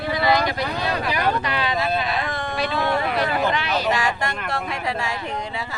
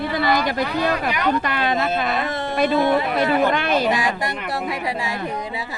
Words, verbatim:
นี่ทนายจะไปเที่ยวกับคุณตานะคะไปดูไปดูไร่นะตั้งกล้องให้ทนายถือนะคะ